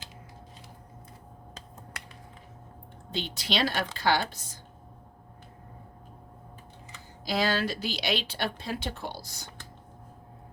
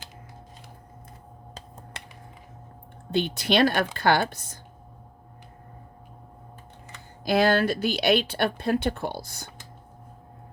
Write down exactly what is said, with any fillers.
the Ten of Cups, and the Eight of Pentacles.